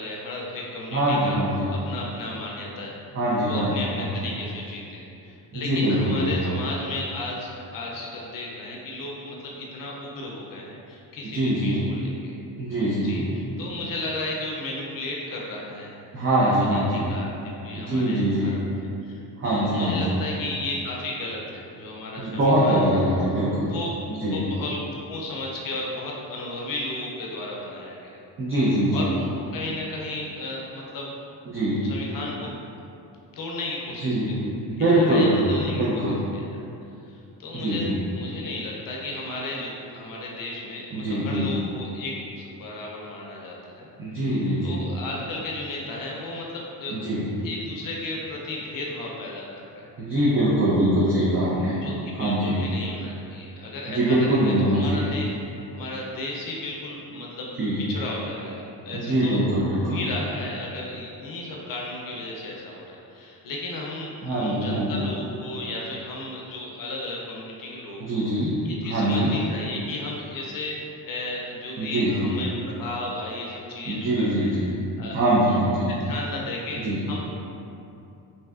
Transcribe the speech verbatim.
है, हर एक हाँ कम्युनिटी जी, का हाँ जी। अपना-अपना मान्यता है। हाँ जी, वो हाँ जी। अपने-अपने तरीके से जीते हैं। जी, लेकिन बिल्कुल, हमारे बिल्कुल। समाज में आज आजकल देख रहे हैं कि लोग मतलब इतना उग्र हो गए हैं, किसी भी जी, जी। चीज़ को लेके। जी, जी। जी, तो मुझे लग रहा है जो मैनिपुलेट कर रहे हैं हाँ जी, हाँ राजनीति जी। का भी जी, हमारे जी, जी। भारत में, हाँ तो जी, हाँ मुझे जी। लगता है कि ये काफ़ी गलत है, जो हमारा बहुत संविधान ज़्यादा है, गलत है, बिल्कुल। वो जी। वो बहुत सोच समझ के और बहुत अनुभवी लोगों के द्वारा बनाया गया है। जी, जी, जी। और उनको कहीं न कहीं अ, मतलब जी। संविधान को तोड़ने की जी। कोशिश की की जा रहा है बिल्कुल, या बदलने की बिल्कुल। कोशिश किया जा रहा है। तो जी, मुझे जी। मुझे नहीं लगता कि हमारे ल हमारे देश में जी, मतलब हर जी। लोगों को एक स बराबर माना जाता है। जी, जी, जी। तो आजकल के जो नेता हैं वो मतलब अ, जी। एक-दूसरे के प्रति भेदभाव पैदा कर रहे हैं, जी, बिल्कुल, बिल्कुल सही कहा आपने। जो कि हाँ बिल्कुल जी। भी नहीं होना चाहिए। अगर जी, ऐसा बिल्कुल करेंगे नहीं तो होना हमारा चाहिए। देश हमारा देश ही बिल्कुल मतलब जी। पिछड़ा हो जाएगा। ऐसे जी, तो बिल्कुल, हो बिल्कुल। ही रहा है, अगर इन्हीं सब कारणों की वजह से ऐसा हो रहा है। लेकिन हम हाँ हम जी, हाँ जनता जी। लोगों को या फिर हम जो अलग-अलग कम्युनिटी के लोगों जी, को जी। ये चीज़ हाँ जी। समझनी चाहिए कि हम ऐसे अ, जो भी जी। हमें प्रभाव अ, ये सब चीज़ें जो जी, कर रहे जी, हैं जी। अ, हाँ जी, हाँ जी। इस पे ध्यान ना देके जी। हम